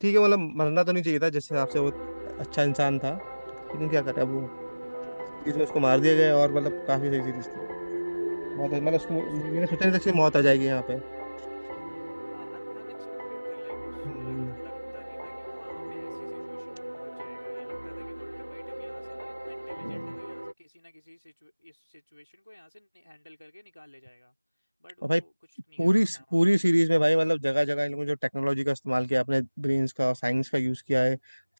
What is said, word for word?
ठीक है, मतलब मरना तो नहीं चाहिए था, जिस हिसाब से वो अच्छा इंसान था, लेकिन क्या करें अब, तो उसको मार दिया जाए और मतलब काफ़ी बहुत मतलब मैंने सोचा नहीं था कि मौत आ जाएगी यहाँ पे। इस सिचुएशन को यहाँ से हैंडल करके निकाल ले जाएगा, बट भाई कुछ नहीं पूरी पूरी सीरीज में भाई मतलब जगह जगह इन लोगों ने जो टेक्नोलॉजी का इस्तेमाल किया, अपने ब्रेन्स का साइंस का यूज़ किया है,